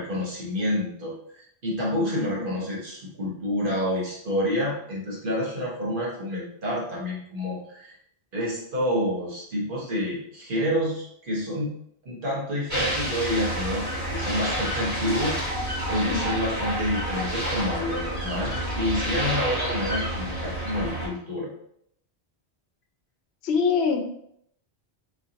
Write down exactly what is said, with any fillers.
reconocimiento y tampoco se me reconoce su cultura o historia. Entonces, claro, es una forma de fomentar también como estos tipos de géneros que son un tanto diferentes, yo diría que no, que son bastante antiguos o que son bastante diferentes como a lo normal y sería una buena manera de comunicar como la cultura. Sí,